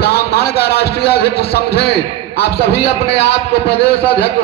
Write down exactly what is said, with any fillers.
ब्राह्मण का राष्ट्रीय अध्यक्ष समझे। आप सभी अपने आप को प्रदेश अध्यक्ष